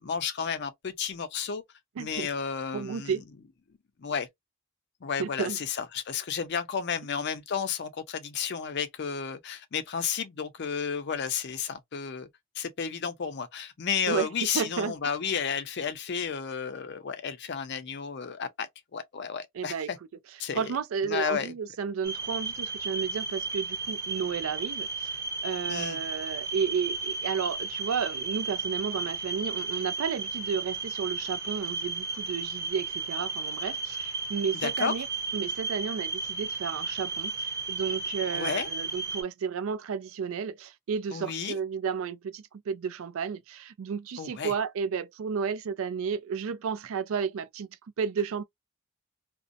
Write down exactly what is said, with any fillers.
mange quand même un petit morceau, mais Pour hem, goûter. ouais, ouais, voilà, c'est ça. J parce que j'aime bien quand même, mais en même temps, c'est en contradiction avec, heu, mes principes, donc heu, voilà, c'est c'est un peu c'est pas évident pour moi. Mais heu, Ouais. oui, sinon, bah, oui, elle elle fait elle fait, heu, ouais, elle fait un agneau, heu, à Pâques. Ouais, ouais, ouais. Et bah, écoute, franchement, C'est ça z bah, en plus, ouais, ouais. ça me donne trop envie tout ce que tu viens de me dire parce que du coup, Noël arrive. Mmh. Heu et et et alors, tu vois, nous personnellement dans ma famille, on on n'a pas l'habitude de rester sur le chapon, on faisait beaucoup de gibier et cetera, enfin bon bref. Mais cette D'accord. année mais cette année, on a décidé de faire un chapon, donc heu, Ouais. donc pour rester vraiment traditionnel et de sortir Oui. évidemment une petite coupette de champagne. Donc tu sais Ouais. quoi? Et beh, pour Noël cette année, je penserai à toi avec ma petite coupette de champ